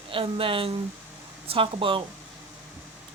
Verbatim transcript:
and then talk about